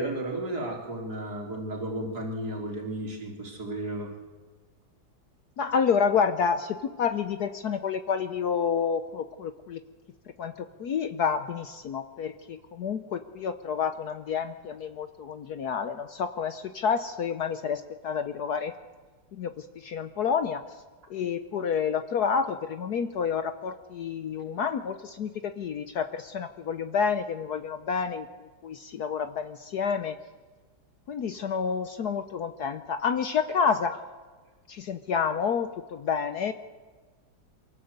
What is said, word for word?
E allora come va con, con la tua compagnia, con gli amici in questo periodo? Ma allora, guarda, se tu parli di persone con le quali vivo, co- co- con le che frequento qui, va benissimo, perché comunque qui ho trovato un ambiente a me molto congeniale. Non so come è successo, io mai mi sarei aspettata di trovare il mio posticino in Polonia, eppure l'ho trovato per il momento e ho rapporti umani molto significativi, cioè persone a cui voglio bene, che mi vogliono bene, con cui si lavora bene insieme. Quindi sono, sono molto contenta. Amici a casa, ci sentiamo, tutto bene.